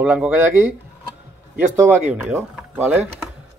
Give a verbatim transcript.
blanco que hay aquí, y esto va aquí unido, ¿vale?